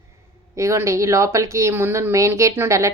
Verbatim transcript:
ఇదిగోండి ఈ లోపలికి ముందు మెయిన్ గేట్ నుండి ఎలా